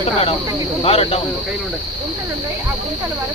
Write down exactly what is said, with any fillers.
బాగా